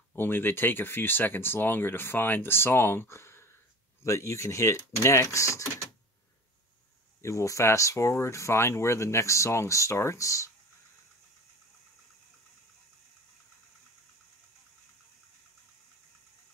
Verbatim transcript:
only they take a few seconds longer to find the song. But you can hit next. It will fast forward, find where the next song starts.